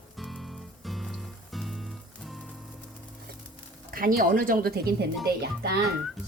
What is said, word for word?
간이 어느 정도 되긴 됐는데 약간